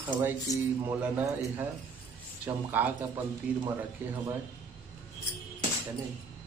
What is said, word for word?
हवाई कि मौलाना यह चमका का पंतीर में रखे हवाई है नहीं।